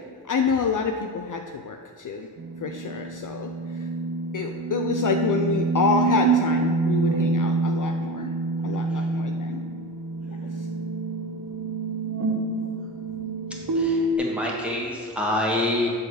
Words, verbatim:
I know a lot of people had to work too, for sure. So it, it was like when we all had time, we would hang out a lot more, a lot, lot more then. Yes. In my case, I